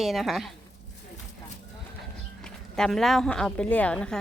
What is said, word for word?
นี่นะคะตำเล่าเอาไปแล้วนะคะ